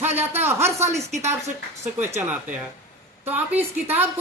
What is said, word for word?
जाता है, हर साल इस किताब से, से क्वेश्चन आते हैं। तो आप इस किताब को